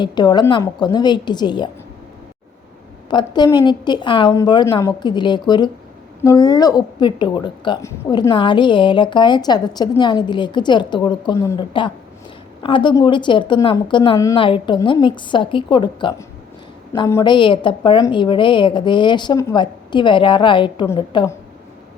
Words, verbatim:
മിനിറ്റോളം നമുക്കൊന്ന് വെയിറ്റ് ചെയ്യാം. പത്ത് മിനിറ്റ് ആവുമ്പോൾ നമുക്കിതിലേക്കൊരു നുള്ളു ഉപ്പിട്ട് കൊടുക്കാം. ഒരു നാല് ഏലക്കായ ചതച്ചത് ഞാനിതിലേക്ക് ചേർത്ത് കൊടുക്കുന്നുണ്ട് കേട്ടോ. അതും കൂടി ചേർത്ത് നമുക്ക് നന്നായിട്ടൊന്ന് മിക്സാക്കി കൊടുക്കാം. നമ്മുടെ ഏത്തപ്പഴം ഇവിടെ ഏകദേശം വറ്റി വരാറായിട്ടുണ്ട് കേട്ടോ.